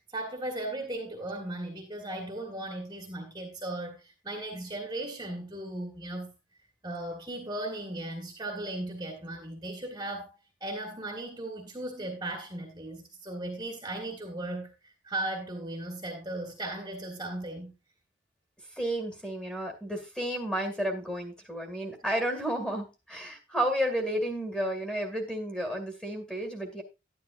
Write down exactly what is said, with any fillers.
sacrifice everything to earn money because I don't want at least my kids or my next generation to, you know, uh, keep earning and struggling to get money. They should have enough money to choose their passion at least. So at least I need to work hard to, you know, set the standards or something. Same, same, you know, the same mindset I'm going through. I mean, I don't know how we are relating, uh, you know, everything uh, on the same page, but yeah.